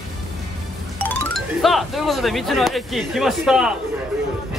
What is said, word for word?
さあということで道の駅来ました。